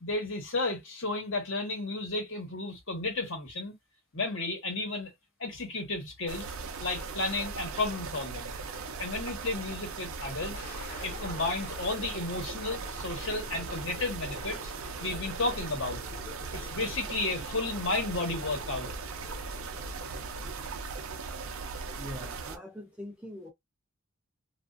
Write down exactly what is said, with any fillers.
There is research showing that learning music improves cognitive function, memory, and even executive skills like planning and problem solving. And when we play music with others, it combines all the emotional, social, and cognitive benefits we've been talking about. It's basically a full mind body workout. Yeah, I've been thinking